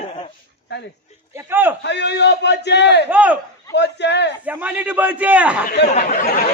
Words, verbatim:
சரி எக்கோ ஐயோ போச்சே போ போச்சே எம்மா நீட்டு போச்சே